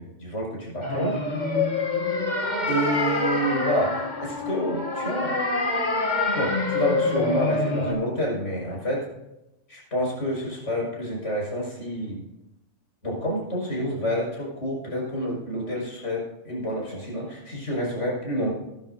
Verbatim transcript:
de volta com o tibacão. E voilà. Est-ce que tu vois, bon, tu vas sûrement rester dans un hôtel, mais en fait, je pense que ce serait plus intéressant si, bon, comme ton séjour va être court, peut-être que le- l'hôtel serait une bonne option. Sinon, si tu resterais plus long.